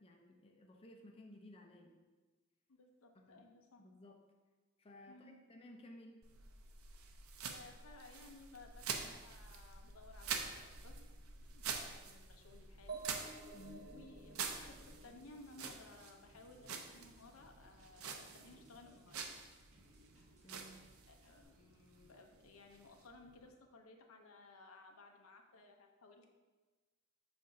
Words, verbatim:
يعني اضافيه في مكان جديد عليا. بالظبط ايوه صح بالظبط. فطيب تمام كمل. يعني بس بدور على بس شغلي الحالي والثانيه انا بحاول المره اشتغل اونلاين. يعني مؤخرا كده استقريت على بعد ما قعدت حاولت